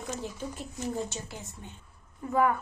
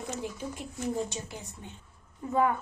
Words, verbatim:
देखते हो कितनी गज्जक है इसमें। वाह।